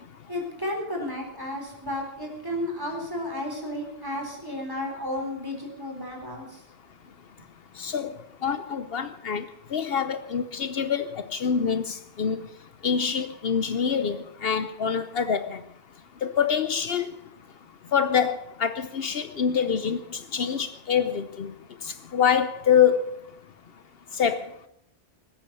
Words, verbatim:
It can connect us, but it can also isolate us in our own digital bubbles. So, on a one hand, we have incredible achievements in ancient engineering, and on the other hand, the potential for the artificial intelligence to change everything. It's quite the step.